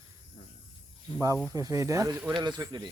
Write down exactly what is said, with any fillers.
বাবু পেঁপে এটা আর ওরে হলো সুইট লিলি